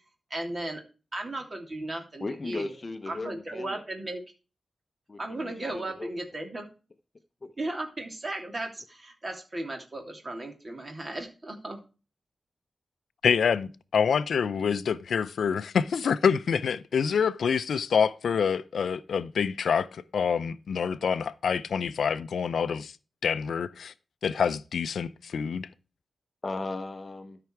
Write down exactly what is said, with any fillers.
and then I'm not going to do nothing we to can you. Go sue the I'm going to go up and make. I'm going to go up and get the him. Yeah, exactly. That's that's pretty much what was running through my head. Hey Ed, I want your wisdom here for for a minute. Is there a place to stop for a, a, a big truck um north on I twenty-five going out of Denver that has decent food? Um,